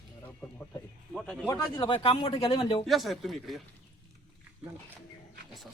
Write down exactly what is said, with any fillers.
मोठा दिला काम मोठं केलंय म्हणले. या साहेब तुम्ही इकडे या.